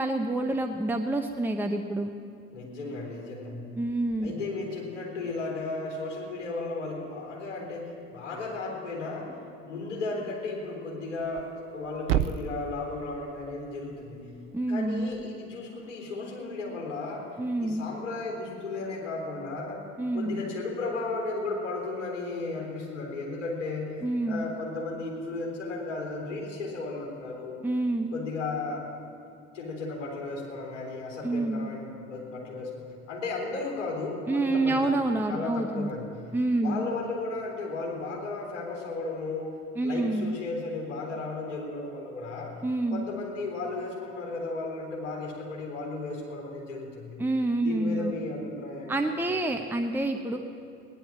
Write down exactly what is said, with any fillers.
వాళ్ళకి బోల్డుల డబ్బులు వస్తున్నాయి కదా ఇప్పుడు. నిజంగా నిజంగా. అయితే మీరు చెప్పినట్టు ఇలాగా సోషల్ మీడియా వల్ల వాళ్ళకి బాగా అంటే బాగా కాకపోయినా ముందు దానికంటే ఇప్పుడు కొద్దిగా వాళ్ళకి కొద్దిగా లాభం రావడం అనేది జరుగుతుంది. కానీ ఇది చూసుకుంటే ఈ సోషల్ మీడియా వల్ల ఈ సాంప్రదాయ దుస్తులనే కాకుండా కొద్దిగా చెడు ప్రభావం అనేది కూడా పడుతుందని అనిపిస్తుందండి. ఎందుకంటే కొంతమంది ఇన్ఫ్లుయెన్సర్లను కాదు రీల్స్ చేసే వాళ్ళు ఉంటారు, కొద్దిగా చిన్న చిన్న బట్టలు వేసుకోవడం కానీ అసభ్యకరమైన బట్టలు వేసుకోవడం అంటే అందరూ కాదు, వాళ్ళ వల్ల కూడా అంటే వాళ్ళు బాగా ఫేమస్ అవ్వడము, లైక్స్ షేర్స్ అని బాగా రావడం జరగడం వల్ల కూడా కొంతమంది వాళ్ళు వేసుకుంటున్నారు కదా వాళ్ళు అంటే బాగా ఇష్టపడి వాళ్ళు వేసుకోవడం అనేది జరుగుతుంది. దీని మీద మీ అభిప్రాయం? అంటే అంటే ఇప్పుడు